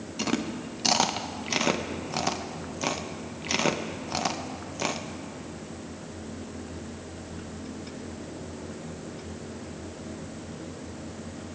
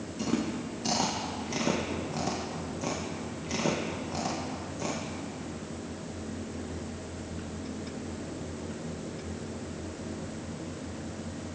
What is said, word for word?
(no speech)